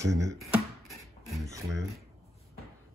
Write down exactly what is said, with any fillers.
Tin it in the clear.